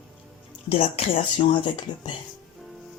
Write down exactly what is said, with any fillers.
de la création avec le Père.